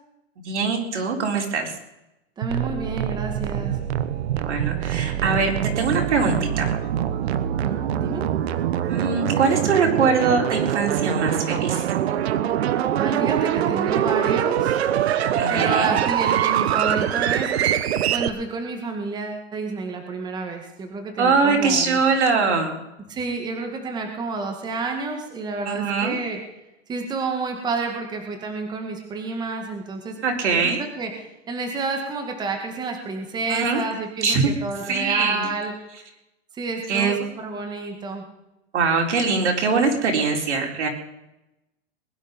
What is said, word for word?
Bien, ¿y tú? ¿Cómo estás? También muy bien, gracias. Bueno, a ver, te tengo una preguntita. Dime. Mm, ¿Cuál es tu recuerdo de infancia más feliz? Ay, fíjate que tengo varios, pero Okey. así el mi favorito es cuando fui con mi familia a Disney la primera vez. Yo creo que tenía ¡Ay, qué como chulo! sí, yo creo que tenía como doce años y la verdad es Ujú. que sí estuvo muy padre porque fui también con mis primas. Entonces, yo siento Okey. que en esa edad es como que todavía crecen las princesas y Ujú. piensas que todo es Sí. real. Sí, estuvo Es superbonito. Guau, qué lindo, qué buena experiencia,